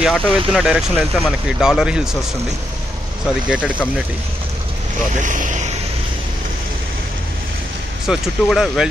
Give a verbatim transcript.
ఈ ఆటో వెళ్తున్న డైరెక్షన్లో వెళ్తే మనకి డాలర్ హిల్స్ వస్తుంది. సో అది గేటెడ్ కమ్యూనిటీ ప్రాజెక్ట్. సో చుట్టూ కూడా వెల్